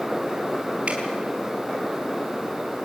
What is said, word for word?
(no speech)